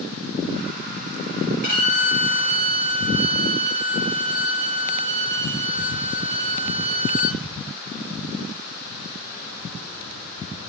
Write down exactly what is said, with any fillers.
(no speech)